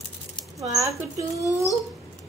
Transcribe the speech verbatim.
Wah, kudu.